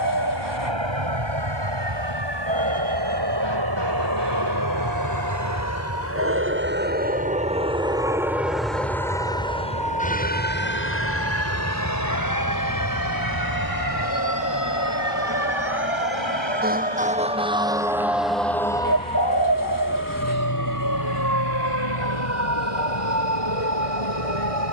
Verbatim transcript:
(no speech)